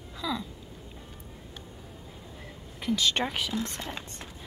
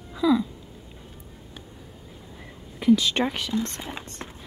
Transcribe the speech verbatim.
Huh. Construction sets.